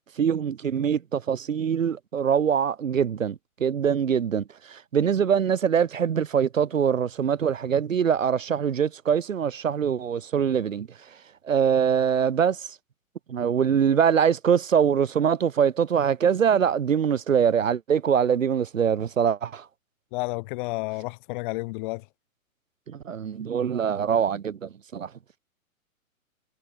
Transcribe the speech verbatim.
فيهم كمية تفاصيل روعة جدا جدا جدا. بالنسبة بقى للناس اللي هي بتحب الفايتات والرسومات والحاجات دي، لا ارشح له جيتسو كايسن وارشح له سولو ليفلينج. آه بس واللي بقى اللي عايز قصة ورسومات وفايتات وهكذا، لا ديمون سلاير، عليكم على ديمون سلاير بصراحة. لا لو كده راح اتفرج عليهم دلوقتي. دول روعة جدا بصراحة.